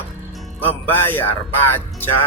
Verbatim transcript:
membayar pajak.